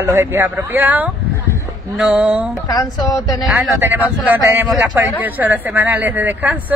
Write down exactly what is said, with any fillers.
Los EPIs apropiados, no descanso tenemos, ah, no tenemos, no tenemos las cuarenta y ocho horas semanales de descanso.